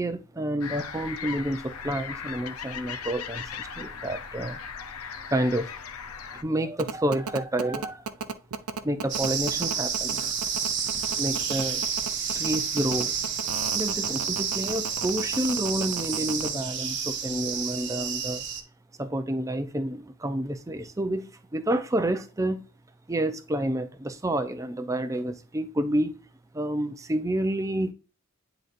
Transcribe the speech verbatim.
Here and uh, home to millions of plants, animals, and microorganisms too, that uh, kind of make the soil fertile, make the pollination happen, make the trees grow, and everything. So they play a crucial role in maintaining the balance of environment and uh, supporting life in countless ways. So with, without forests, the Earth's climate, the soil, and the biodiversity could be um, severely